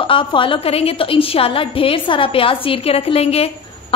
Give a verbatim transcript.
आप फॉलो करेंगे तो इंशाल्लाह ढेर सारा प्याज चीर के रख लेंगे।